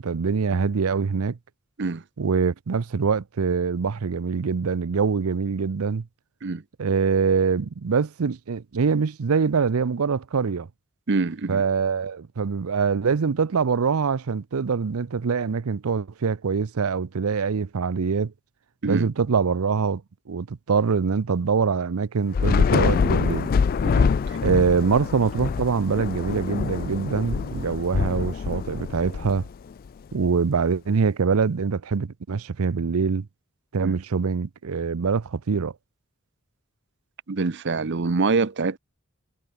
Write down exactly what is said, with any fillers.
انت الدنيا هادية قوي هناك. مم. وفي نفس الوقت البحر جميل جدا، الجو جميل جدا. مم. آه، بس هي مش زي بلد، هي مجرد قرية. مم. ف... مم. فبيبقى لازم تطلع براها عشان تقدر ان انت تلاقي اماكن تقعد فيها كويسة او تلاقي اي فعاليات. مم. لازم تطلع براها وت- وتضطر ان انت تدور على اماكن تقضي فيها وقت كتير. آه، مرسى مطروح طبعا بلد جميلة جدا جدا، جوها والشواطئ بتاعتها. وبعدين هي كبلد انت تحب تتمشى فيها بالليل، مم. تعمل شوبينج. آه، بلد خطيرة. بالفعل، والمية بتاعتها